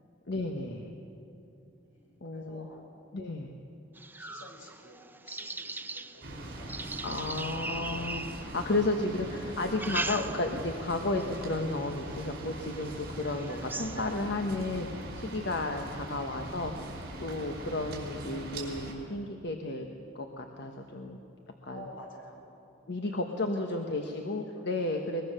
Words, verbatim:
네. 그래서 어 네. 시전식이에요. 시즌식은. 아. 아 그래서 지금 아직 다가 그러니까 이제 과거에 또 그런 경험이 있으셨고 지금 또 그런 뭔가 평가를 하는 시기가 다가와서 또 그런 일이 생기게 될 것 같아서 좀 약간 어 맞아요. 미리 걱정도 좀 걱정도 되고 되시고 네 그래